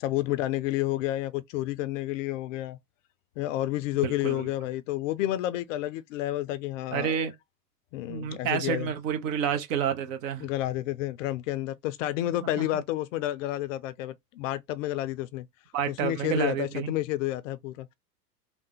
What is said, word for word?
सबूत मिटाने के लिए हो गया या कुछ चोरी करने के लिए हो गया या और भी चीजों के लिए बिल्कुल हो गया बिल्कुल। भाई, तो वो भी मतलब एक अलग ही लेवल था कि हाँ। अरे हम्म, ऐसे किया एसिड जाए। में पूरी पूरी लाश गला देते थे। गला देते थे ड्रम के अंदर, तो स्टार्टिंग में तो पहली बार तो वो उसमें ड- गला देता था क्या, बाथ टब में गला दी थी उसने, तो बाथ उसमें टब में छेद हो गला जाता दी है, थी। छत में छेद हो जाता है पूरा।